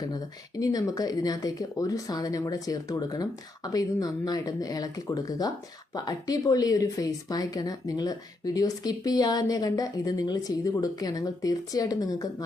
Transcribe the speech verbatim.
ചേർക്കുന്നത്. ഇനി നമുക്ക് ഇതിനകത്തേക്ക് ഒരു സാധനം കൂടെ ചേർത്ത് കൊടുക്കണം. അപ്പോൾ ഇത് നന്നായിട്ടൊന്ന് ഇളക്കി കൊടുക്കുക. അപ്പോൾ അടിപൊളി ഒരു ഫേസ് പാക്കാണ്. നിങ്ങൾ വീഡിയോ സ്കിപ്പ് ചെയ്യാതെ കണ്ട് ഇത് നിങ്ങൾ ചെയ്ത് കൊടുക്കുകയാണെങ്കിൽ തീർച്ചയായിട്ടും നിങ്ങൾക്ക്